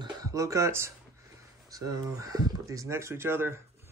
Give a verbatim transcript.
low cuts. So put these next to each other.